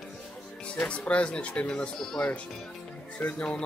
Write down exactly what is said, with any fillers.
Всех с праздничками наступающими. Сегодня у нас